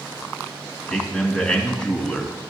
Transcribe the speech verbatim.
Take them to any jeweler